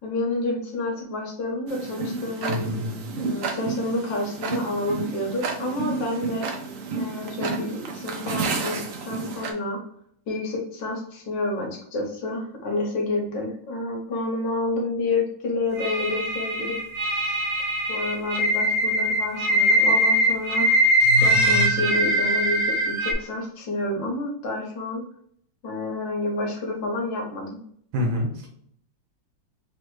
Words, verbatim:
Ya, bir an önce bitsin artık başlayalım da sonuçta benim, ımm, ihtiyaçlarımın karşılığını alalım diyorduk ama ben de, eee, şöyle bir sınıf hayatım bittikten sonra bir yüksek lisans düşünüyorum açıkçası. ALES'e girdim. Eee, puanımı aldım. Bir YÖKDİL'e ya da YDS'ye girip bu aralarda bir başvuruları var sanırım. Ondan sonra psikiyatri hemşireliği üzerine bir yüksek yüksek lisans düşünüyorum ama daha şu an, eee, herhangi bir başvuru falan yapmadım. Hı hı.